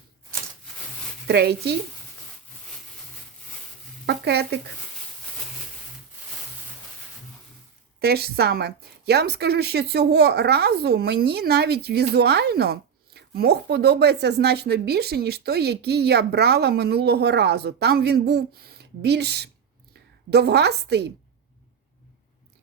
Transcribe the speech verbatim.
Третій пакетик. Те ж саме. Я вам скажу, що цього разу мені навіть візуально мох подобається значно більше, ніж той, який я брала минулого разу. Там він був більш довгастий,